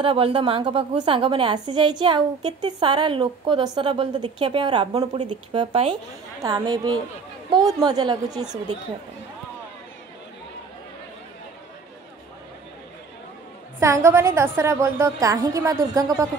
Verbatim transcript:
बलद माँ पाखु सांग मैंने आसी जाइए आउ केते सारा लोक दशहरा बलद देखिए और रावण पोड़ी देखापी तो आम भी बहुत मजा लगुच सब देखा सांग मैंने दशहरा बलद कहीं माँ दुर्गा पाखु